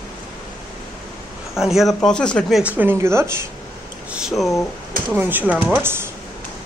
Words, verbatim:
And here the process, let me explaining you that. So from initial onwards,